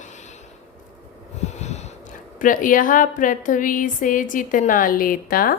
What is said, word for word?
प्र, यह पृथ्वी से जितना लेता